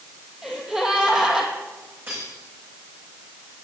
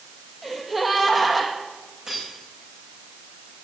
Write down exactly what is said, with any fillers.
(no speech)